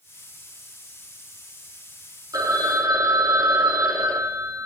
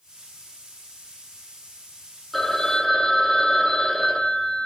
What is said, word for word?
(no speech)